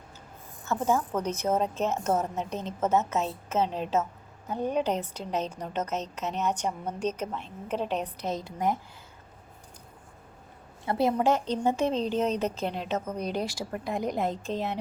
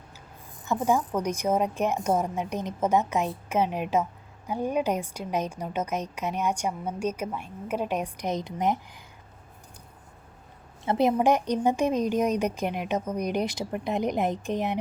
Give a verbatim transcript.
അപ്പോൾ ഇതാ പൊതിച്ചോറൊക്കെ തുറന്നിട്ട് ഇനിയിപ്പോൾ ഇതാ കഴിക്കാണ് കേട്ടോ. നല്ല ടേസ്റ്റ് ഉണ്ടായിരുന്നു കേട്ടോ കഴിക്കാൻ. ആ ചമ്മന്തിയൊക്കെ ഭയങ്കര ടേസ്റ്റ് ആയിരുന്നേ. അപ്പോൾ നമ്മുടെ ഇന്നത്തെ വീഡിയോ ഇതൊക്കെയാണ് കേട്ടോ. അപ്പോൾ വീഡിയോ ഇഷ്ടപ്പെട്ടാൽ ലൈക്ക് ചെയ്യാനും